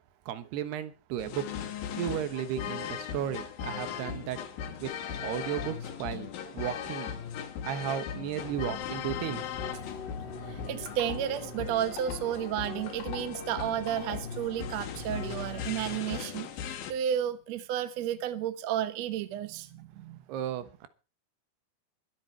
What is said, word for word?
Compliment to a book. You were living in the story. I have done that with audiobooks while walking. I have nearly walked into things. It's dangerous but also so rewarding. It means the author has truly captured your imagination. Do you prefer physical books or e readers? Uh,